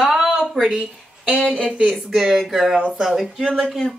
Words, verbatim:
So pretty, and it fits good, girl. So if you're looking